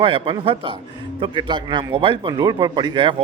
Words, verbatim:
પણ હતા તો કેટલાકના મોબાઈલ પણ રોડ પર પડી ગયા